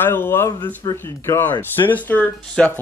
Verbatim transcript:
I love this freaking card. Sinister Cephaloid.